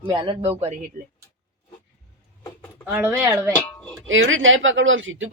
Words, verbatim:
મહેનત બહુ કરી એટલે હળવે હળવે એવી રીત નહીં પકડવું, આમ સીધું